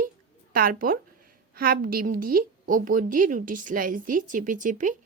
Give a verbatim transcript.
তারপর হাফ ডিম দিয়ে ওপর দিয়ে রুটি স্লাইস দিয়ে চেপে চেপে